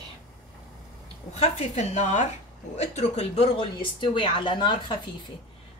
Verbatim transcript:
وخفف النار واترك البرغل يستوي على نار خفيفة.